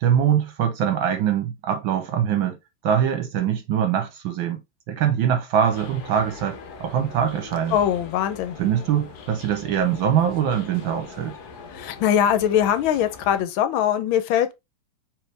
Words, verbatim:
Der Mond folgt seinem eigenen Ablauf am Himmel. Daher ist er nicht nur nachts zu sehen. Er kann je nach Phase und Tageszeit auch am Tag erscheinen. Oh, Wahnsinn. Findest du, dass dir das eher im Sommer oder im Winter auffällt? Na ja, also wir haben ja jetzt gerade Sommer und mir fällt